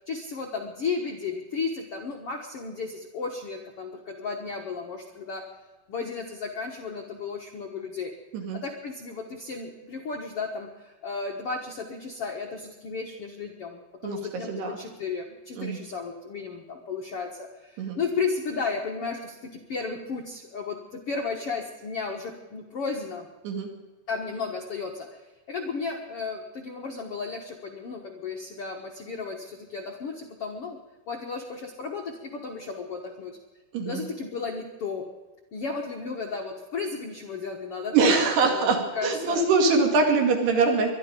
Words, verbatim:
Чаще всего там девять, девять тридцать, там, ну, максимум десять. Очень редко, там только два дня было, может, когда в одиннадцать заканчивали, но это было очень много людей. Uh-huh. А так, в принципе, вот ты в семь приходишь, да, там, два часа, три часа, и это все-таки меньше, нежели днем. Потому ну, что кстати, днем да. четыре, четыре uh-huh. часа вот минимум там получается. Uh-huh. Ну и, в принципе, да, я понимаю, что все-таки первый путь, вот первая часть дня уже ну, пройдена, uh-huh. там немного остается. И как бы мне э, таким образом было легче подним, ну, как бы себя мотивировать все-таки отдохнуть, и потом, ну, вот немножко сейчас поработать, и потом еще могу отдохнуть. Uh-huh. Но все-таки было не то. Я вот люблю, когда вот, в принципе, ничего делать не надо. Ну, слушай, ну так любят, наверное.